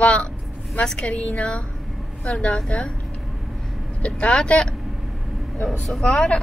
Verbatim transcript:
Qua mascherina, guardate, aspettate, lo posso fare.